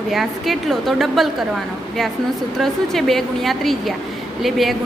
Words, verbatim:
વ્યાસ કેટલો? તો ડબલ કરવાનો. વ્યાસનું સૂત્ર શું છે? બે ગુણ્યા ત્રિજ્યા, એટલે બે